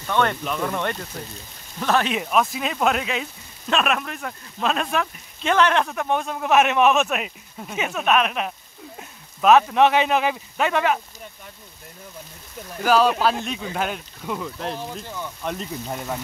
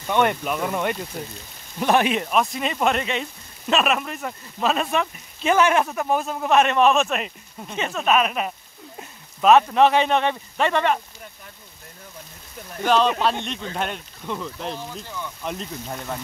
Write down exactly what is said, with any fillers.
तपाईँ भ्लगर न है त्यस्तै ल ए अस्सी नै पर्यो गाइस नराम्रै छ मनोज सर के लागिरहेछ त मौसमको बारेमा अब चाहिँ के छ धारणा भात नखाइ नखाइ दाइ तपाईँ पुरा काट्नु हुँदैन भन्ने जस्तो लाग्यो अब पानी लिक हुन थाल्यो दाइ लिक अलिक हुन थाल्यो पानी